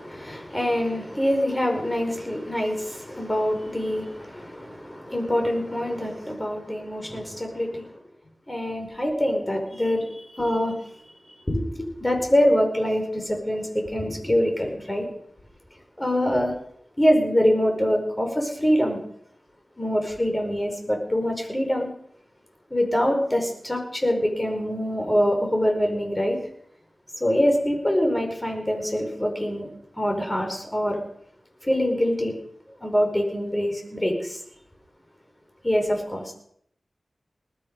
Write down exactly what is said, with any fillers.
And here we have nice nice about the important point that about the emotional stability. And I think that there uh, that's where work life disciplines becomes curical, right? Uh, yes, the remote work offers freedom, more freedom, yes, but too much freedom without the structure became more uh, overwhelming, right? So yes, people might find themselves working odd hours or feeling guilty about taking breaks breaks. Yes, of course.